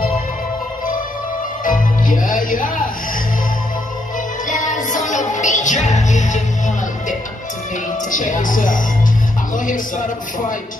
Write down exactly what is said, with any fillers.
Yeah, yeah. Jazz on the beat. Yeah. D J Punk, the activator. Check this out. I'm gonna hit start up a fight.